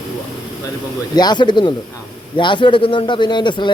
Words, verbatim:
gas എടുക്കുന്നുണ്ട് gas എടുക്കുന്നുണ്ട് പിന്നെ അതിൻ്റെ